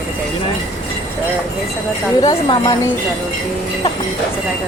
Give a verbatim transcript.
तर हे सगळं युवराज मामाने कसं काय